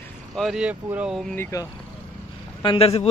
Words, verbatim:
और ये पूरा ओमनी का अंदर से